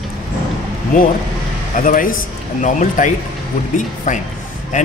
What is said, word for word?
more, otherwise a normal tight would be fine.